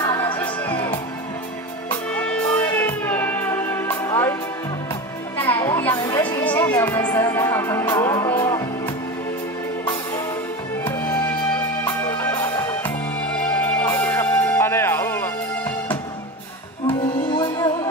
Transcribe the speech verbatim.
带来不一样的歌曲献给我们所有的好朋友。安尼啊，好。